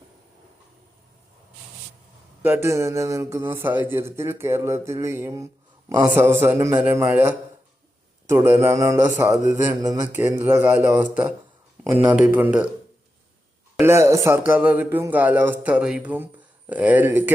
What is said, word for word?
കാറ്റ് തന്നെ നിൽക്കുന്ന സാഹചര്യത്തിൽ കേരളത്തിൽ ഈ മാസാവസാനം വരെ മഴ തുടരാനുള്ള സാധ്യതയുണ്ടെന്ന് കേന്ദ്ര കാലാവസ്ഥ മുന്നറിയിപ്പുണ്ട്. എല്ലാ സർക്കാർ അറിയിപ്പും കാലാവസ്ഥ അറിയിപ്പും